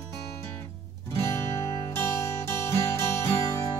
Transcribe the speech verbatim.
(no speech)